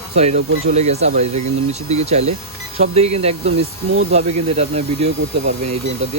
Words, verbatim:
Sorry এটা উপরে চলে গেছে। আবার এটা কিন্তু নিচের দিকে চাইলে সব দিকে কিন্তু একদম স্মুথভাবে কিন্তু এটা আপনার ভিডিও করতে পারবেন এই ড্রোনটা দিয়ে।